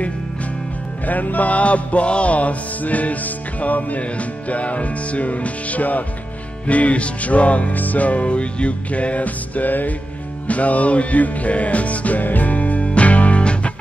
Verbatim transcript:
And my boss is coming down soon, Chuck. He's drunk, so you can't stay. No, you can't stay.